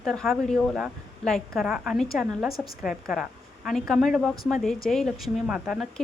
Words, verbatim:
तर हा व्हिडिओला लाईक करा आणि चॅनलला सबस्क्राईब करा आणि कमेंट बॉक्समध्ये जय लक्ष्मी माता नक्की